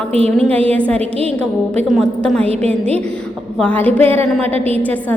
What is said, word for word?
మాకు ఈవినింగ్ అయ్యేసరికి ఇంకా ఓపిక మొత్తం అయిపోయింది, వాలిపోయారనమాట టీచర్స్.